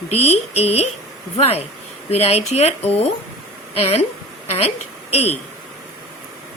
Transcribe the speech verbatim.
D A Y. We write here O, N and A.